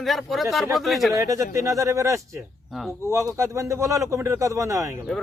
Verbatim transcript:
পরে তার বদলি ছিল, এটা যে তিন হাজার এবার আসছে, ওকে কাজ বান্ধে বলা হলো, কমিটির কাজ বান্ধা হয়ে গেল।